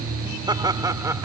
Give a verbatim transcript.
(no speech)